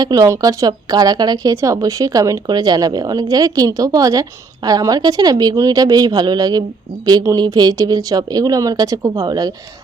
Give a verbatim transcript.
লঙ্কার চপ কারা কারা খেয়েছে অবশ্যই কমেন্ট করে জানাবে। অনেক জায়গায় কিনতেও পাওয়া যায়, আর আমার কাছে না বেগুনিটা বেশ ভালো লাগে। বেগুনি ভেজিটেবিল চপ এগুলো আমার কাছে খুব ভালো লাগে।